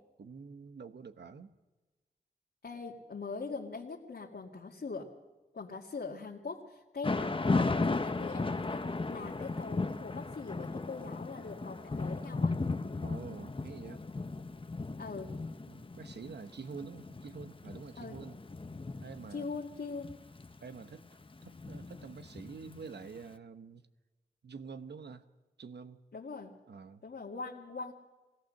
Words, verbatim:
cũng đâu có được ở. Ê, mới gần đây nhất là quảng cáo sữa, quảng cáo sữa Hàn Quốc, cái cái câu chuyện là gì ấy, là cái cậu cái cậu bác sĩ với cái cô giáo là được một cặp với nhau á. Ồ, cái gì vậy? Ừ. Bác sĩ là Chi Hun đúng không? Chi Hun, phải đúng là Chi Hun. Ừ. Ai mà Chi Hun, Chi Hun. ai mà thích thích thích ông bác sĩ với lại uh, Trung Âm đúng không ta? Trung Âm. Đúng rồi, Ờ, đúng rồi, Quang Quang